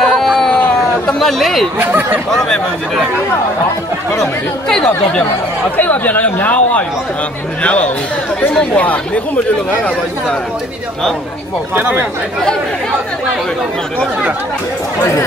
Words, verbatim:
တမလေးဘာလို့မမကြည့်လဲဘာလို့မလဲကိတ်ပါတော့ပြန်ပါအကိတ်ပါပြန်တော့များသွားပြီပါမများပါဘူးကိတ်မကွာနေခုမကြည့်လို့ငါးငါသွားယူစားတယ်နော်ဟုတ်ပြန်တော့မယ်